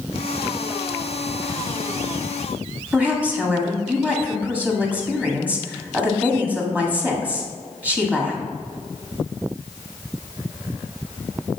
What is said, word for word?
Perhaps, however, you might from personal experience of the failings of my sex. She laughed.